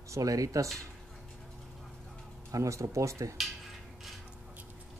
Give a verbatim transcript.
soleritas a nuestro poste.